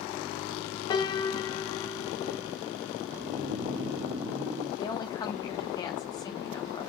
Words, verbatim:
They only come here to dance and sing, you know.